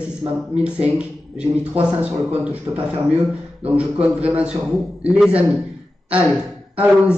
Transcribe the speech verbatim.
Investissement mille cinq, j'ai mis trois cents sur le compte, je ne peux pas faire mieux, donc je compte vraiment sur vous les amis. Allez, allons-y.